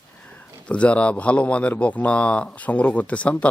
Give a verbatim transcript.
তো যারা ভালো মানের বকনা সংগ্রহ করতে চান